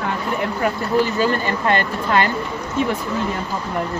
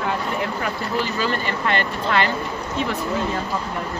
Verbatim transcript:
the Emperor of the Holy Roman Empire at the time, he was really unpopular with